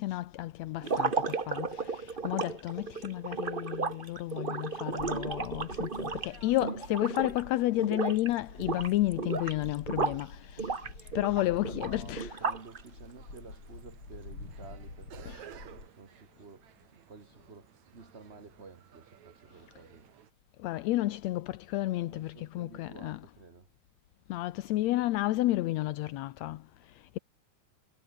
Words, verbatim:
siano alti abbastanza per farlo. Ma ho detto, metti che magari loro vogliono farlo senza, perché io, se vuoi fare qualcosa di adrenalina, i bambini li tengo io, non è un problema. Però volevo chiederti. Credo ci sia anche la scusa per evitarli, perché sono sicuro, quasi sicuro di star male poi anche se faccio qualcosa. Guarda, io non ci tengo particolarmente perché comunque... Eh. No, ho detto, se mi viene la nausea mi rovino la giornata.